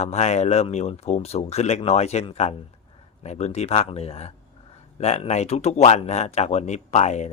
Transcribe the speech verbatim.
ทำให้เริ่มมีอุณหภูมิสูงขึ้นเล็กน้อยเช่นกันในพื้นที่ภาคเหนือและในทุกๆวันนะฮะจากวันนี้ไป